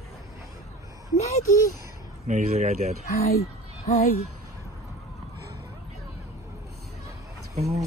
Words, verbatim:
Maggie. No, you say hi, Dad. Hi. Hi. What's going on?